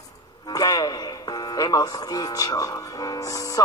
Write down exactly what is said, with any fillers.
Che è mosticcio. So